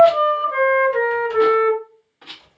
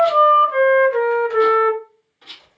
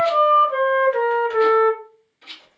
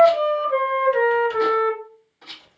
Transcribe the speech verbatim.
(no speech)